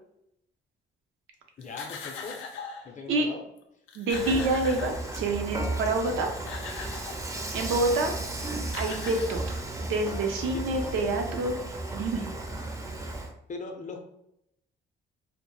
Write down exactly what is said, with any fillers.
Ya, perfecto. Lo tengo Y anotado. de día iba, se viene para Bogotá. En Bogotá hay de todo, desde cine, teatro, dime. Pero los